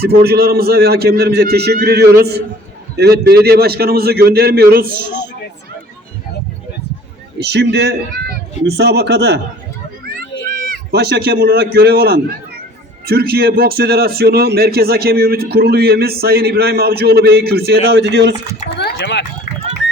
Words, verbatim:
Sporcularımıza ve hakemlerimize teşekkür ediyoruz. Evet, belediye başkanımızı göndermiyoruz. Şimdi müsabakada baş hakem olarak görev alan Türkiye Boks Federasyonu Merkez Hakem Yönetim Kurulu üyemiz Sayın İbrahim Avcıoğlu Bey'i kürsüye davet ediyoruz. Cemal.